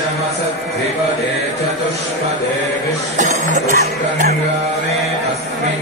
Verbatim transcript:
चतुष्पदे विश्वं पुष्करामे अस्मिन्